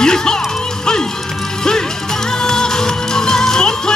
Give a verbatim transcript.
一下，嘿，嘿，左腿。